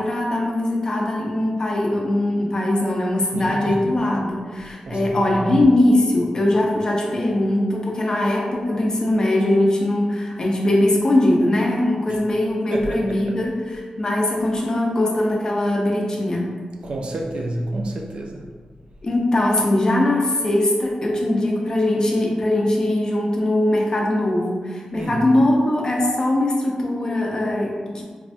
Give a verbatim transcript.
Pra dar uma visitada em um pai um país não, né, uma cidade aí do lado. Eh, olha, de início, eu já já te pergunto, porque na época do ensino médio a gente não a gente bebia escondido, né, uma coisa meio meio proibida, mas você continua gostando daquela biriteninha? Com certeza, com certeza. Então, assim, já na sexta eu te indico pra gente pra gente ir junto no Mercado Novo. Mercado Uhum. Novo é só uma estrutura, eh, que